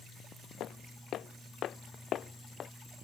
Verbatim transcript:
(no speech)